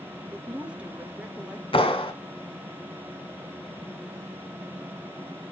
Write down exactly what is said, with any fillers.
It moved in with recollection.